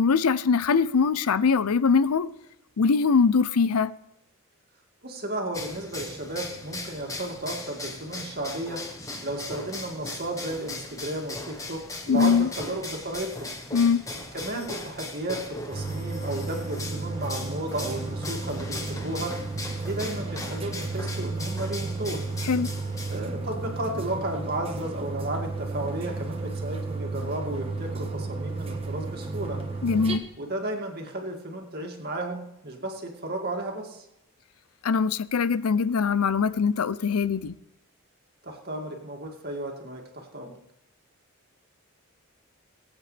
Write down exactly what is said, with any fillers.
التكنولوجيا عشان نخلّي الفنون الشعبية قريّبة منهم وليهم دور فيها؟ بُص بقى، هو بالنسبة للشباب ممكن يرتبطوا أكتر بالفنون الشعبية لو استخدمنا منصات زي الإنستجرام والتيك توك لعرض إمم، التجارب بطريقتهم. إمم، كمان التحديات في التصميم أو دمج الفنون مع الموضة أو الموسيقى اللي بيحبوها دي دايمًا بتخليهم يحسوا إن هم ليهم دور. حلو، آآ تطبيقات الواقع المُعزّز أو الألعاب التفاعلية كمان بتساعدهم يجربوا ويبتكروا تصاميم من الطراز بسهولة، جميل. وده دايمًا بيخلي الفنون تعيش معاهم مش بس يتفرجوا عليها بس. أنا متشكرة جدًا، جدًا على المعلومات اللي أنت قُلتها لي دي. تحت أمرِك، موجود في أي وقت معاكِ، تحت أمرِك.